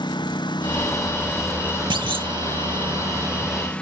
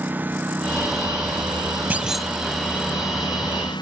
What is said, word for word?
(no speech)